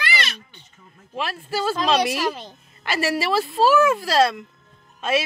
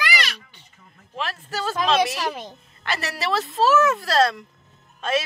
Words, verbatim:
Once there was Mummy, and then there was four of them. I